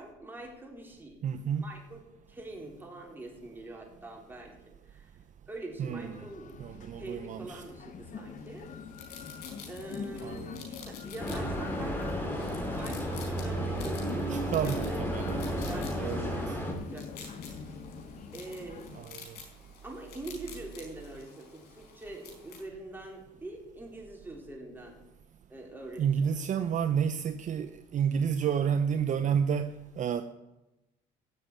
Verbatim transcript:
Michael bir şey. Hı hı. Michael Caine falan diyesim geliyor hatta belki. Öyle bir şey. Hmm. Michael Caine falan bir şeydi sanki. Ee, ya tamam. Ee, ama İngilizce üzerinden öğretiyorsun. Türkçe üzerinden değil, İngilizce üzerinden e, öğretiyorsun. İngilizcem var. Neyse ki İngilizce öğrendiğim dönemde e,